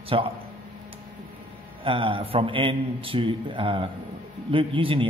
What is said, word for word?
So uh, from N to uh, loop using the